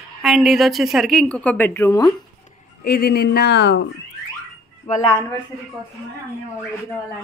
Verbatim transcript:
And ఇది వచ్చేసరికి ఇంకొక బెడ్రూము. ఇది నిన్న వాళ్ళ యానివర్సరీ కోసమే అన్నీ వాళ్ళ వదిన వాళ్ళ